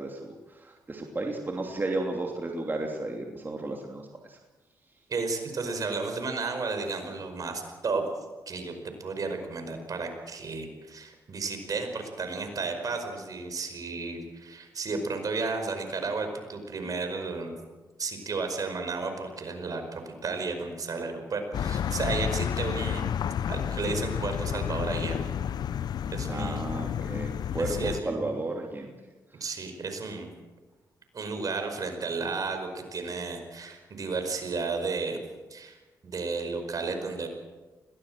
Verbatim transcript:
de su, de su país. Pues no sé si haya unos dos, tres lugares ahí empezados relacionados con eso. Es, entonces, si hablamos de Managua, digamos, lo más top que yo te podría recomendar para que visites, porque también está de paso. Si, si, si de pronto viajas a Nicaragua, tu primer sitio va a ser Managua, porque es la capital y es donde está el aeropuerto. O sea, ahí existe un, algo que le dicen Puerto Salvador Allende. Es un, ah, ok. Puerto es, es, Salvador Allende. Sí, es un, un lugar frente al lago que tiene diversidad de, de locales donde